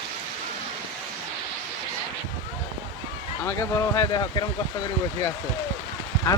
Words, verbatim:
আমাকে বড় ভাই দেখো কিরকম কষ্ট করে বসে আছে। আর